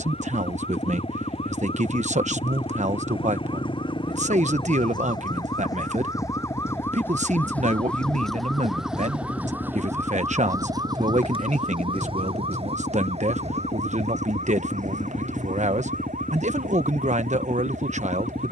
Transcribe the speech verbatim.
some towels with me, as they give you such small towels to wipe on. It saves a deal of argument, that method. People seem to know what you mean in a moment then, and give it a fair chance to awaken anything in this world that was not stone deaf, or that had not been dead for more than twenty-four hours. And if an organ grinder or a little child